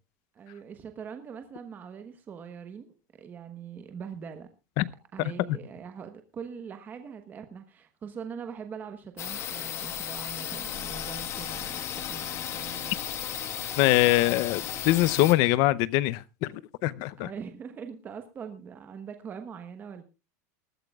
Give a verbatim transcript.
ايوه، الشطرنج مثلا مع اولادي الصغيرين يعني بهدله. هي هيحط كل حاجه هتلاقيها في ناحية. خصوصا ان انا بحب العب الشطرنج في الانتظار عامه، معظم الكتب بتكون في الشطرنج. بيزنس وومن يا جماعه، دي الدنيا. ايوه، انت اصلا عندك هوايه معينه ولا؟